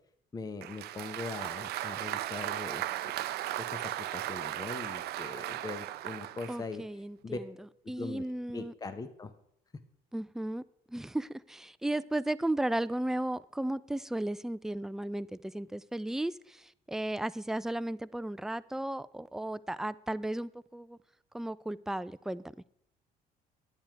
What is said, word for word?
me, me pongo a, a revisar este, estas aplicaciones, ¿no? Y que veo una cosa y Okey, veo, entiendo. por ejemplo, Y, mi, mm, mi carrito. ujú. Y después de comprar algo nuevo, ¿cómo te sueles sentir normalmente? ¿Te sientes feliz, eh, así sea solamente por un rato o o ta ah, tal vez un poco como culpable? Cuéntame.